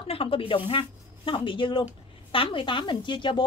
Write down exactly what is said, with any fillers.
nó không có bị đụng ha, nó không bị dư luôn. Tám mươi tám mình chia cho bốn